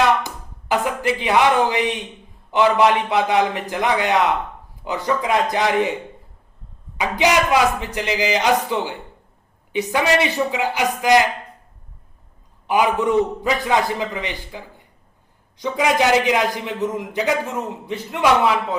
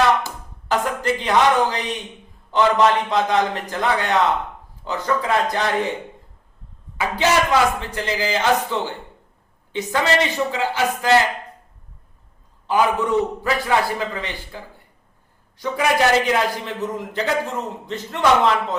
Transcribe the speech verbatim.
असत्य की हार हो गई और बाली पाताल में चला गया और शुक्राचार्य अज्ञातवास में चले गए, अस्त हो गए। इस समय भी शुक्र अस्त है और गुरु वृष राशि में प्रवेश कर गए। शुक्राचार्य की राशि में गुरु जगत गुरु विष्णु भगवान पहुंचे।